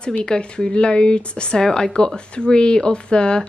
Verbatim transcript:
So we go through loads. So I got three of the